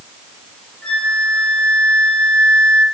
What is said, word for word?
(no speech)